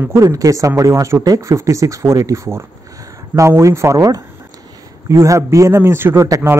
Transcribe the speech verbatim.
in case somebody wants to take fifty-six four eighty-four. Now moving forward, you have B N M Institute of Technology.